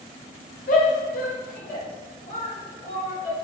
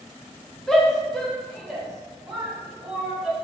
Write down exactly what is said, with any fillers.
(no speech)